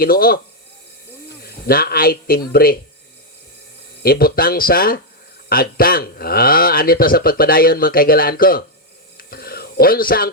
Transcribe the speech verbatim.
Ginoo na ay timbre ibutang sa agtang. Ah, anito sa pagpadayon mga kaigalaan ko. Unsa ang